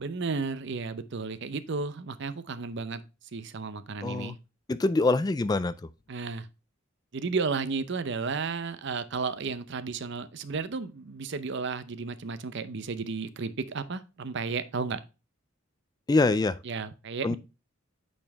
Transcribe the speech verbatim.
Bener, iya betul, ya kayak gitu. Makanya aku kangen banget sih sama makanan ini. Oh, itu diolahnya gimana tuh? Nah, jadi diolahnya itu adalah, eee, kalau yang tradisional sebenarnya tuh bisa diolah jadi macem-macem, kayak bisa jadi keripik apa, rempeyek, tahu nggak? Iya iya. Ya, peyek.